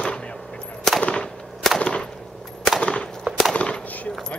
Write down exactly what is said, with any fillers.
Shit, I